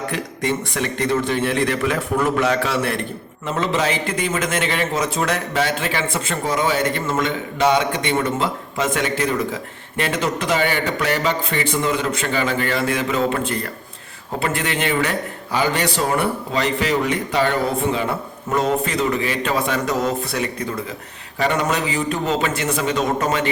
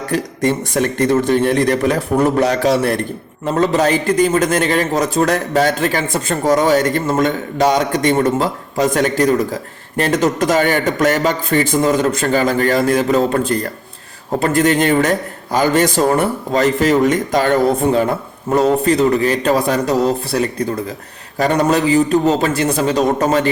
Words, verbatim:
Black theme select ചെയ്ത് കൊടുത്തു കഴിഞ്ഞാൽ ഇതേപോലെ ഫുള്ള് ബ്ലാക്ക് ആകുന്നതായിരിക്കും. നമ്മൾ ബ്രൈറ്റ് തീം ഇടുന്നതിനേക്കാളും കുറച്ചുകൂടെ ബാറ്ററി കൺസപ്ഷൻ കുറവായിരിക്കും നമ്മൾ ഡാർക്ക് തീം ഇടുമ്പോൾ. അപ്പോൾ അത് സെലക്ട് ചെയ്ത് കൊടുക്കുക. ഇനി അതിൻ്റെ തൊട്ട് താഴെയായിട്ട് പ്ലേ ബാക്ക് ഫീഡ്സ് എന്ന് പറഞ്ഞൊരു ഓപ്ഷൻ കാണാൻ കഴിയും. അതൊന്ന് ഇതേപോലെ ഓപ്പൺ ചെയ്യാം. ഓപ്പൺ ചെയ്ത് കഴിഞ്ഞാൽ ഇവിടെ ആൾവേസ് ഓണ്, വൈഫൈ ഉള്ളി, താഴെ ഓഫും കാണാം. നമ്മൾ ഓഫ് ചെയ്ത് കൊടുക്കുക. ഏറ്റവും അവസാനത്തെ ഓഫ് സെലക്ട് ചെയ്ത് കൊടുക്കുക. കാരണം നമ്മൾ യൂട്യൂബ് ഓപ്പൺ ചെയ്യുന്ന സമയത്ത് ഓട്ടോമാറ്റിക്